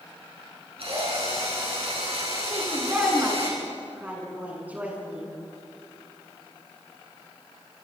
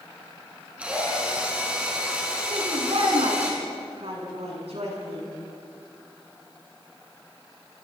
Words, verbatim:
Thank you very much, cried the boy joyfully.